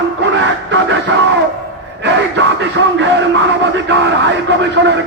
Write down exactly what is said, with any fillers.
কোন একটা দেশেও এই জাতিসংঘের মানবাধিকার হাই কমিশনের